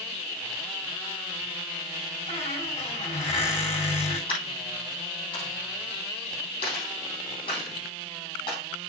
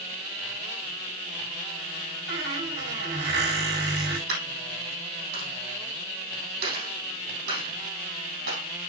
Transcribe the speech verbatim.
(no speech)